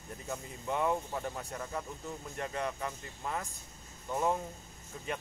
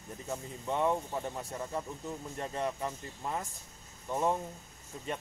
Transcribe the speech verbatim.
Jadi kami himbau kepada masyarakat untuk menjaga Kamtibmas, tolong kegiatan